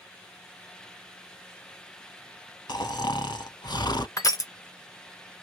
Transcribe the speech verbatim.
(no speech)